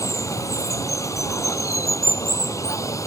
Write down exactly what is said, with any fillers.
(no speech)